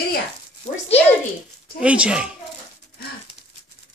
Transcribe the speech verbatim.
Lydia, where's Daddy? A J.